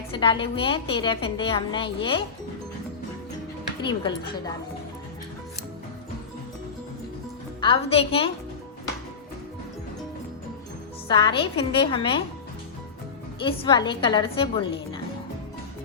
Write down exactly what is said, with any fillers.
से डाले हुए हैं, तेरह फंदे हमने ये क्रीम कलर से डाले हैं। अब देखें सारे फंदे हमें इस वाले कलर से बुन लेना है।